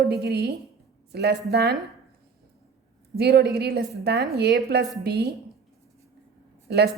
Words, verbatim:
degree is less than zero degree less than a plus b less